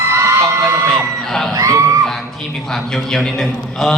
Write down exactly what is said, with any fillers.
ก็ก็จะเป็นลูกคนกลางที่มีความเฮี้ยวๆนิดนึง